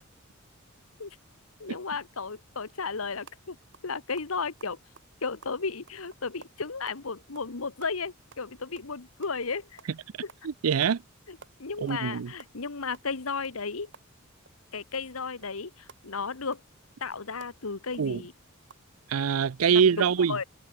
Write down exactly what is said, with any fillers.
Nhưng mà cậu cậu trả lời là là cây roi, kiểu kiểu tớ bị tớ bị chững lại một một một giây ấy, kiểu tớ bị buồn cười ấy. Vậy hả? Nhưng mà ừ. nhưng mà cây roi đấy, cái cây roi đấy nó được tạo ra từ cây ừ. gì? À, cây roi.